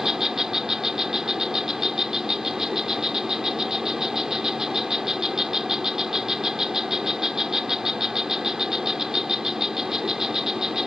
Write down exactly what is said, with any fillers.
(no speech)